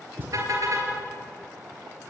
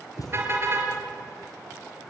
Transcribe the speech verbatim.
(no speech)